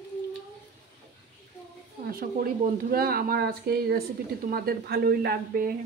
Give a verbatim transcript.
আশা করি বন্ধুরা আমার আজকে এই রেসিপিটি তোমাদের ভালোই লাগবে।